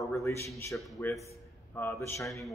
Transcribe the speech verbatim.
relationship with uh, the Shining